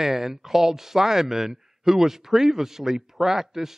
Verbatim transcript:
man called Simon, who was previously practiced